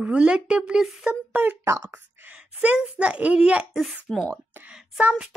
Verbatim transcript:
relatively simple tasks since the area is small. Some